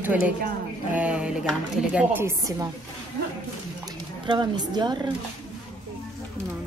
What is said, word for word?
Elegante, eh, elegante, elegantissimo. Provami Dior. No.